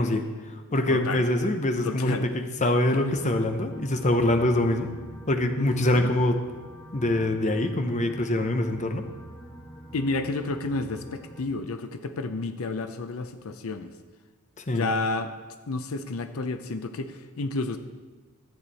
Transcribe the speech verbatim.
Sí, porque pues Total, eso, y pues es como gente total. que sabe de lo que está hablando y se está burlando de eso mismo, porque muchos eran como de, de ahí, como que crecieron en ese entorno. Y mira que yo creo que no es despectivo, yo creo que te permite hablar sobre las situaciones. Sí, Ya, no sé, es que en la actualidad siento que incluso